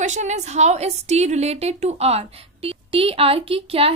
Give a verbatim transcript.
Question is how is T related to are. T R की क्या